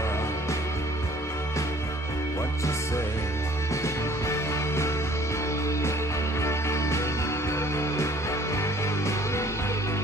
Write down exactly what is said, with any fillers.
what to say.